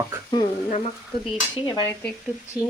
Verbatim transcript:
হুম নামক তো দিয়েছি, এবার এতে একটু চিনি